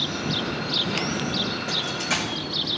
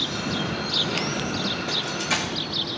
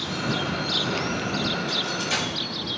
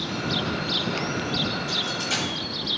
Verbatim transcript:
(no speech)